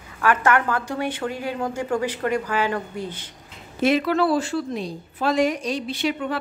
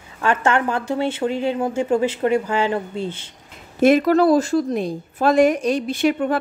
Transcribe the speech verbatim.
আর তার মাধ্যমে শরীরের মধ্যে প্রবেশ করে ভয়ানক বিষ। এর কোনো ওষুধ নেই, ফলে এই বিষের প্রভাব